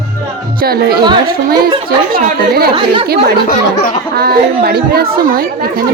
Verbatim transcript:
চলো এবার সময় এসছে সকলের একে একে বাড়ি ফেরার। আর বাড়ি ফেরার সময় এখানে